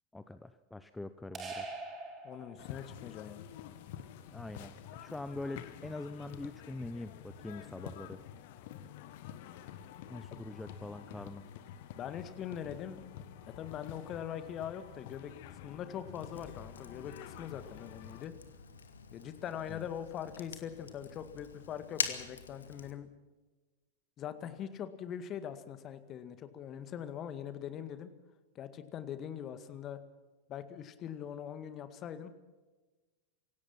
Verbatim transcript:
O kadar. Başka yok Karbonhidrat. Onun üstüne çıkmayacağım yani. Aynen. Şu an böyle en azından bir üç gün deneyeyim. Bakayım sabahları. Nasıl duracak falan karnım. Ben üç gün denedim. E tabi bende o kadar belki yağ yok da göbek kısmında çok fazla var kanka. Göbek kısmı zaten önemliydi. Ya cidden aynada o farkı hissettim. Tabi çok büyük bir fark yok yani, beklentim benim zaten hiç yok gibi bir şeydi aslında sen ilk dediğinde. Çok önemsemedim ama yine bir deneyim dedim. Gerçekten dediğin gibi aslında belki üç dilli onu on gün yapsaydım